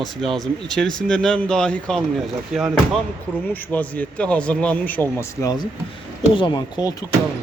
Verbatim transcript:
lazım. İçerisinde nem dahi kalmayacak. Yani tam kurumuş vaziyette hazırlanmış olması lazım. O zaman koltukların